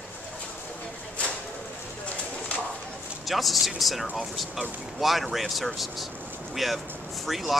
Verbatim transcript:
Johnson Student Center offers a wide array of services. We have free library